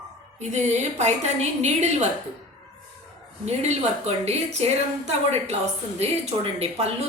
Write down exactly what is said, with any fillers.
ఇది Paithani needle work needle work అండి. చీర అంతా కూడా ఇట్లా వస్తుంది చూడండి. పళ్ళు